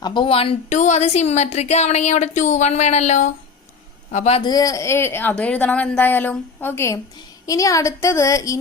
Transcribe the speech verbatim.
അപ്പോൾ one two അത് symmetric ആവണമെങ്കിൽ അവിടെ ടു വൺ വേണമല്ലോ. അപ്പോൾ അത് അത് എഴുതണം എന്തായാലും. ഓക്കെ, ഇനി അടുത്തത്